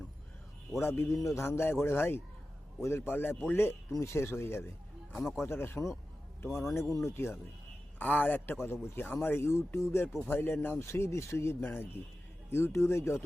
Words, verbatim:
ওরা বিভিন্ন ধান্দায় ঘোরে ভাই, ওদের পাল্লায় পড়লে তুমি শেষ হয়ে যাবে। আমার কথাটা শোনো, তোমার অনেক উন্নতি হবে। আর একটা কথা বলছি, আমার ইউটিউবের প্রোফাইলের নাম শ্রী বিশ্বজিৎ ব্যানার্জি। ইউটিউবে যত